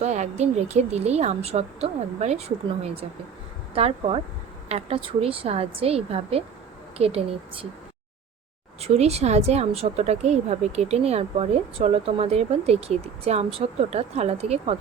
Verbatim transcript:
তো একদিন রেখে দিলেই আমসত্ত্ব একবারে শুকনো হয়ে যাবে। তারপর একটা ছুরির সাহায্যে এইভাবে কেটে নিচ্ছি। ছুরির সাহায্যে আমসত্ত্বটাকে এইভাবে কেটে নেওয়ার পরে চলো তোমাদের এবার দেখিয়ে দিই যে আমসত্ত্বটা থালা থেকে কত